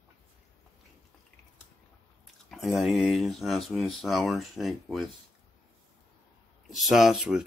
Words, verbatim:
I got a sweet and sour shake with sauce with